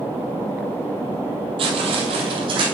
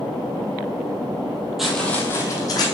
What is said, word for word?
(no speech)